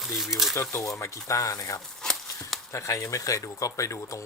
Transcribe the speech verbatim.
รีวิวเจ้าตัวมากิต้านะครับถ้าใครยังไม่เคยดูก็ไปดูตรง